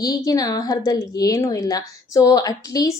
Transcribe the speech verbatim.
ಈಗಿನ ಆಹಾರದಲ್ಲಿ ಏನೂ ಇಲ್ಲ. So at least